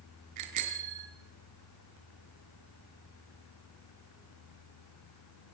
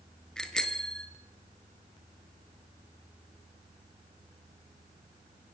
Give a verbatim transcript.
(no speech)